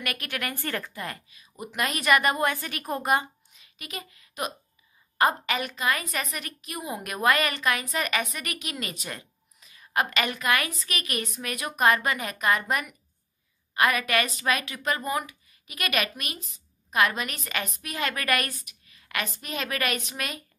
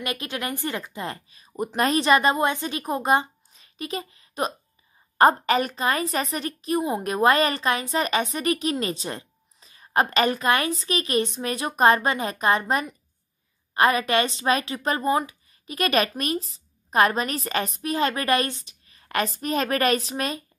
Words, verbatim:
करने की टेंडेंसी रखता है उतना ही ज्यादा वो एसिडिक होगा। ठीक है, तो अब एल्काइंस एसिडिक क्यों होंगे? Why alkynes are acidic in nature? अब एल्काइंस के केस में जो कार्बन है, carbon are attached bye triple bond. ठीक है, that means carbon is sp hybridised. sp hybridised में